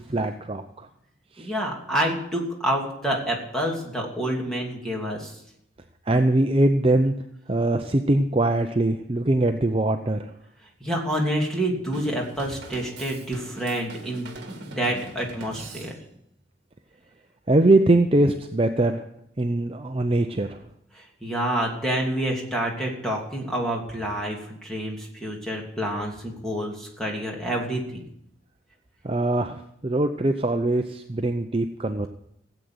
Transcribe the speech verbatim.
flat rock. Yeah, I took out the apples the old man gave us. And we ate them uh, sitting quietly, looking at the water. Yeah, honestly, those apples tasted different in that atmosphere. Everything tastes better in uh, nature. Yeah, then we started talking about life, dreams, future plans, goals, career, everything. Uh, road trips always bring deep conversation.